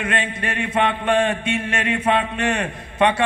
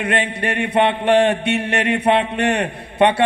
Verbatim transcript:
Renkleri farklı, dilleri farklı. Fakat